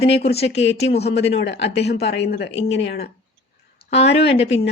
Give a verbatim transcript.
ഇതിനെക്കുറിച്ച് K T മുഹമ്മദിനോട് അദ്ദേഹം പറയുന്നത് ഇങ്ങനെയാണ്: ആരോ എൻ്റെ പിന്നാലെ